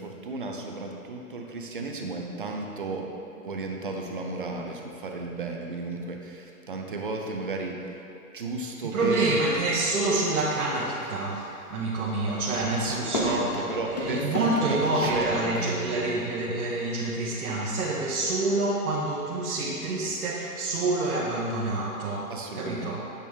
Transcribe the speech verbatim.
fortuna soprattutto il cristianesimo è tanto orientato sulla morale, sul fare il bene, quindi comunque tante volte magari giusto. Il problema è che è solo sulla carta, amico mio, cioè nel senso però è molto veloce la religione cristiana, serve solo quando tu sei triste, solo e abbandonato. Assolutamente. Capito?